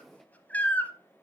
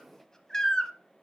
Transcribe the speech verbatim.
(no speech)